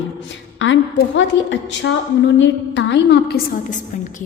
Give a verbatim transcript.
And बहुत ही अच्छा उन्होंने टाइम आपके साथ स्पेंड किया।